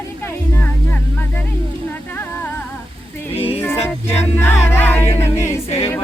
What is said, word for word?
జన్మధరించినట శ్రీ సత్యనారాయణని సేవ